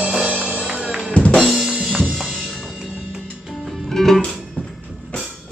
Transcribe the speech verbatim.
(no speech)